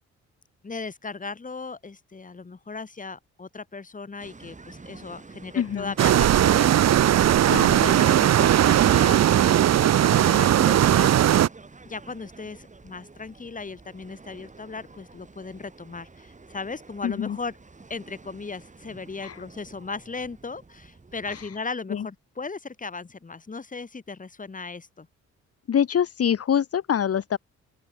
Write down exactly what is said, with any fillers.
De descargarlo, este, a lo mejor hacia otra persona y que, pues, eso genere Ujú. todavía más ya cuando estés más tranquila y él también esté abierto a hablar, pues, lo pueden retomar, ¿sabes? Como a lo Ujú. mejor, entre comillas, se vería el proceso más lento, pero al final a lo Sí. mejor puede ser que avancen más. No sé si te resuena esto. De hecho, sí, justo cuando lo esta